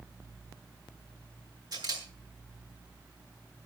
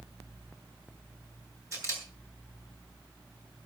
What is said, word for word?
(no speech)